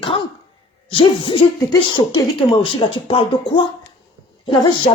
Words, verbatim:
Quand j'ai vu, j'étais choquée, dit que moi aussi là, tu parles de quoi? Je n'avais jamais